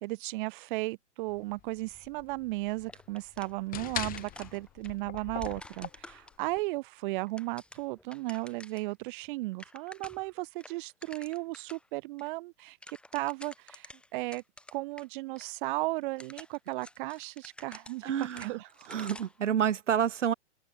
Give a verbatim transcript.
Ele tinha feito uma coisa em cima da mesa que começava num lado da cadeira e terminava na outra. Aí eu fui arrumar tudo, né, eu levei outro xingo, falei: "Ah, mamãe, você destruiu o Superman que estava, eh, com o dinossauro ali, com aquela caixa de ca de papelão". Era uma instalação